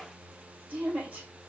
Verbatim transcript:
Damn it.